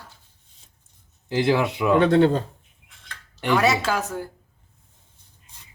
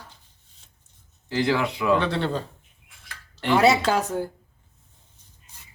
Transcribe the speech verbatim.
এই যে ভাষ্য এটা দেন বা আর এক কাজ আছে